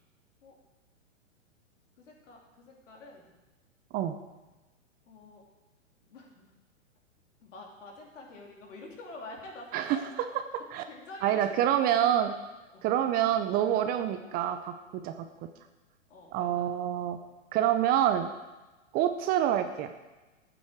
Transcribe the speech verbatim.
그 색깔, 그 색깔은 어. 어 마, 마젠타 계열인가? 뭐 이렇게 물어봐야 돼? 나 아니다. 그러면 그러면 너무 어려우니까 바꾸자 바꾸자. 어, 어 그러면 꽃으로 할게요.